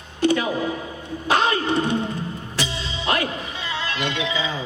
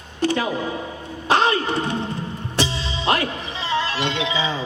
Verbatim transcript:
เจ้าตายไปเราไม่ก้าว